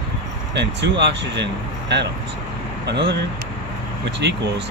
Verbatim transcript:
and two oxygen atoms. Another, which equals